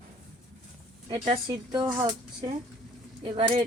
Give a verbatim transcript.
এটা সিদ্ধ হচ্ছে। এবারে